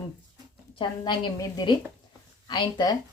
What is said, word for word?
ಚಂದಂಗೆ ಮಿದ್ದಿರಿ ಆಯ್ತು